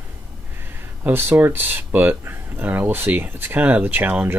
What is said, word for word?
of sorts, but I don't know, we'll see. It's kind of the challenge